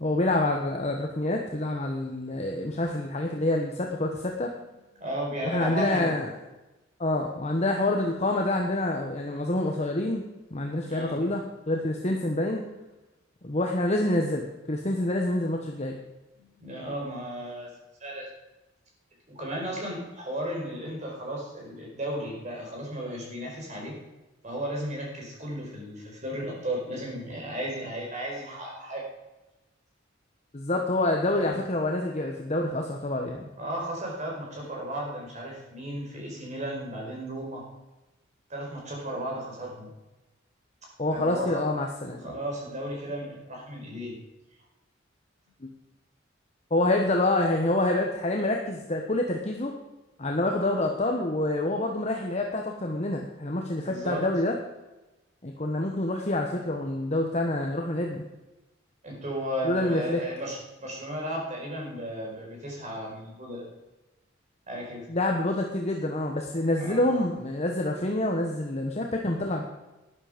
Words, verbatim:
هو بيلعب على الركنيات، بيلعب على ال- مش عارف الحاجات اللي هي الثابته، الكرات الثابته. اه واحنا بيعتمد على عندنا ال... اه وعندنا حوار القامه ده، عندنا يعني معظمهم قصيرين، ما عندناش لعيبه اه طويله غير كريستنسن باين. واحنا لازم ننزله، كريستنسن ده لازم ينزل الماتش الجاي. اه ما فعلا. وكمان اصلا حوار ان الانتر خلاص ال- الدوري بقى خلاص ما بقاش بينافس عليه، فهو لازم يركز كله في ال- في في دوري الابطال، لازم عايز هيبقى عايز يحقق حاجه. بالظبط، هو الدوري على فكره هو نازل في الدوري خلاص يعتبر يعني. اه خسر ثلاث ماتشات ورا بعض، مش عارف مين، في اي سي ميلان بعدين روما، ثلاث ماتشات ورا بعض خسرهم. هو فاللي خلاص كده، هو اه مع السلامه. خلاص الدوري كده م- راح من ايديه. هو هيفضل اه يعني هو هيبقى حاليا مركز كل تركيزه على انه ياخد دوري الابطال، وهو برضه مريح اللعيبه بتاعته اكتر مننا. احنا الماتش اللي فات بتاع الدوري بالظبط. ده يعني كنا ممكن نروح فيه على فكره، والدوري بتاعنا نروح نلعبه انتوا لولا ال- ال- الفليك. برش- برشلونة لعب تقريبا ب- ب- بتسعة من البودلة، حاجة كده. لعب ببطل كتير جدا اه، بس اه نزلهم يعني، نزل رافينيا ونزل مش عارف كان مطلع